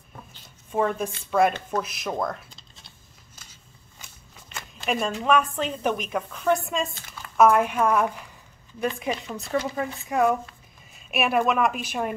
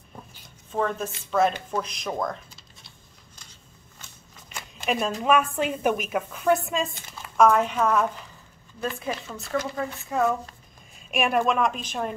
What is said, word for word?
for the spread for sure. And then lastly, the week of Christmas, I have this kit from Scribble Prints Co. And I will not be showing